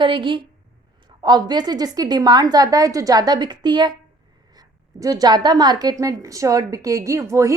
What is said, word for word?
करेगी? ऑब्वियसली जिसकी डिमांड ज़्यादा है, जो ज़्यादा बिकती है, जो ज़्यादा मार्केट में शर्ट बिकेगी वही